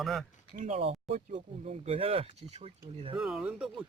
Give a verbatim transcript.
呢，听到了，我就共同搁下来，去抽酒里的。嗯，人都不。